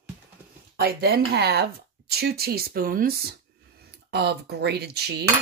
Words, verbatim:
I then have two teaspoons of grated cheese.